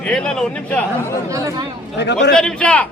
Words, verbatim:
ಹೇಳಲ್ಲ, ಒಂದು ನಿಮಿಷ ಒಂದು ನಿಮಿಷ